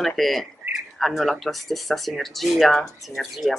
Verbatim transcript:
che hanno la tua stessa sinergia, sinergia